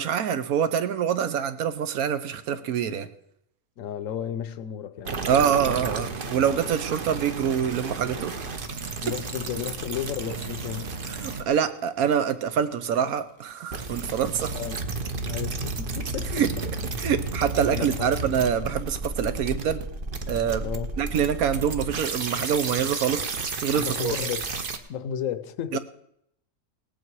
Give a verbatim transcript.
مش عارف، هو تقريبا الوضع زي عندنا في مصر يعني مفيش اختلاف كبير يعني. اه اللي هو يمشي امورك يعني. اه اه اه اه ولو جت الشرطه بيجروا يلموا حاجتهم. رحت الليفر ولا رحت؟ لا انا اتقفلت بصراحه من فرنسا. حتى الاكل انت عارف انا بحب ثقافه الاكل جدا. آه الاكل هناك عندهم مفيش حاجه مميزه خالص غير الفطار. مخبوزات.